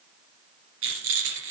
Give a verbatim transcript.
(no speech)